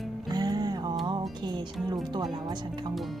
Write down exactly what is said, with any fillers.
อ่าอ๋อโอเคฉันรู้ตัวแล้วว่าฉันกังวล